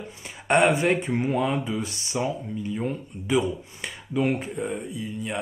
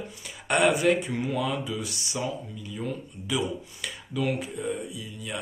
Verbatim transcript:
avec moins de cent millions d'euros. Donc euh, il n'y a